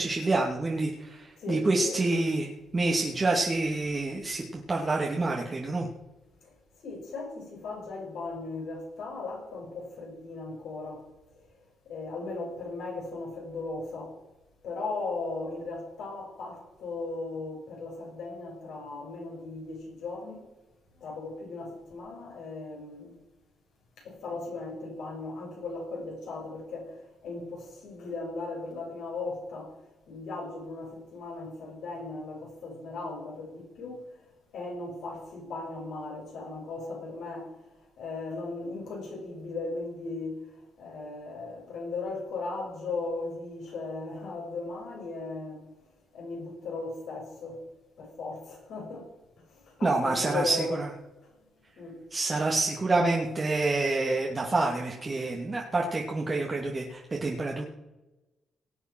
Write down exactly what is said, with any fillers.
siciliano, quindi sì. Di questi mesi già si, si può parlare di mare, credo, no? Sì, certo, si fa già il bagno in realtà, l'acqua è un po' freddina ancora, eh, almeno per me che sono freddolosa, però in realtà parto per la Sardegna tra meno di dieci giorni, tra poco più di una settimana, e, e farò sicuramente il bagno anche con l'acqua ghiacciata, perché è impossibile andare per la prima volta in viaggio per una settimana in Sardegna, nella Costa Smeralda per di più, e non farsi il bagno a mare, cioè è una cosa per me eh, non, inconcepibile, quindi eh, prenderò il coraggio, come si dice, a due mani e, e mi butterò lo stesso, per forza. No, ma sarà, sicura... sarà sicuramente da fare, perché a parte comunque io credo che le temperature